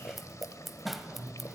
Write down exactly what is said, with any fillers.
(no speech)